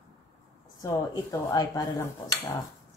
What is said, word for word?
So, ito ay para lang po sa